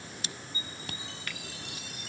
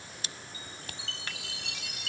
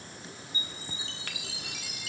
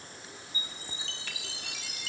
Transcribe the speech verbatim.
(no speech)